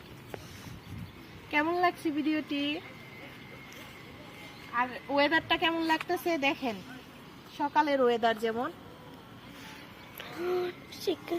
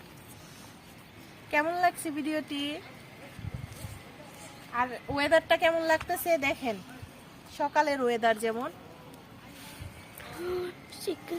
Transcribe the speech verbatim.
কেমন লাগছে ভিডিওটি আর ওয়েদারটা কেমন লাগতেছে দেখেন, সকালের ওয়েদার যেমন